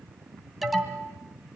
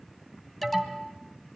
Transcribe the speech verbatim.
(no speech)